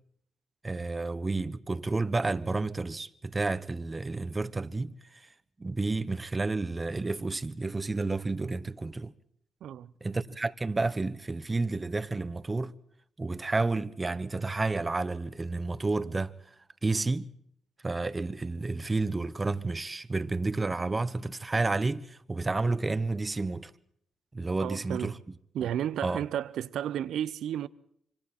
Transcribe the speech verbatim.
آه وبالكنترول بقى البارامترز بتاعه الانفرتر دي ب- من خلال الاف او سي. الاف او سي ده اللي هو فيلد اورينتد كنترول. اه. انت بتتحكم بقى في ال- في الفيلد اللي داخل الموتور، وبتحاول يعني تتحايل على ال- ان الموتور ده اي سي، فالفيلد والكرنت مش بيربنديكولار على بعض، فانت بتتحايل عليه وبتعامله كانه دي سي موتور، اللي هو دي اه، سي موتور فهمت. خالص. يعني انت انت اه بتستخدم اي سي